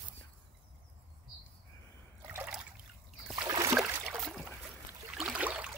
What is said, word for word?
(no speech)